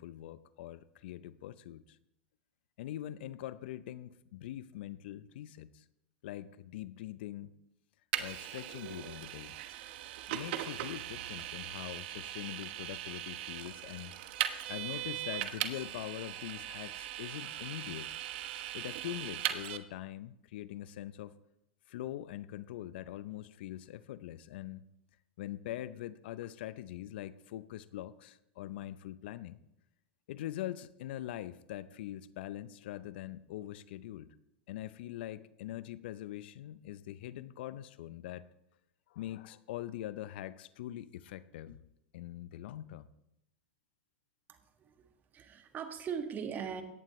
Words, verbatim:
work, or creative pursuits, and even incorporating brief mental resets like deep breathing or stretching during the day makes a huge difference in how sustainable productivity feels. And I've noticed that the real power of these hacks isn't immediate. It accumulates over time, creating a sense of flow and control that almost feels effortless. And when paired with other strategies like focus blocks or mindful planning, it results in a life that feels balanced rather than overscheduled. And I feel like energy preservation is the hidden cornerstone that makes all the other hacks truly effective in the long term. Absolutely. And